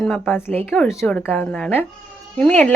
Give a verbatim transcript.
മപ്പാസിലേക്ക് ഒഴിച്ചു കൊടുക്കാവുന്നതാണ്. ഇനി എല്ലാ